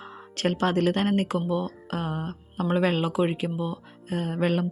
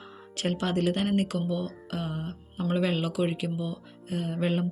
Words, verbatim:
ചിലപ്പോൾ അതിൽ തന്നെ നിൽക്കുമ്പോൾ നമ്മൾ വെള്ളമൊക്കെ ഒഴിക്കുമ്പോൾ വെള്ളം